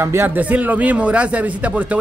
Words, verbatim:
Cambiar, decir lo mismo, gracias visita por este